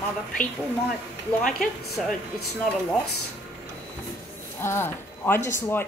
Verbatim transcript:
Other people might like it, so it's not a loss. Uh, I just like